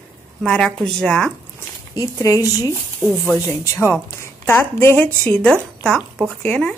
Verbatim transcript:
maracujá e três de uva, gente, ó. Tá derretida, tá? Porque, né?